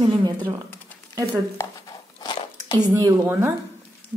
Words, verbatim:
миллиметров. Это из нейлона.